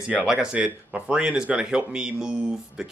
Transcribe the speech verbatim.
Yeah, like I said, my friend is going to help me move the